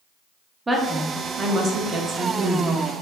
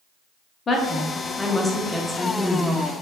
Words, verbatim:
But I mustn't get sentimental.